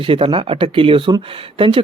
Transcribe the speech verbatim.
त्यांना अटक केली असून त्यांचे